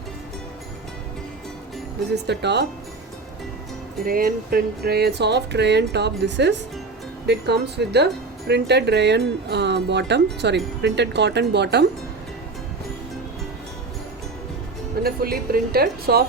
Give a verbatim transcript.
This is the top. Rayon print, rayon, soft rayon top. This is. It comes with the printed rayon uh, bottom. Sorry, printed cotton bottom. And a fully printed soft